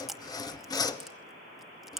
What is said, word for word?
(no speech)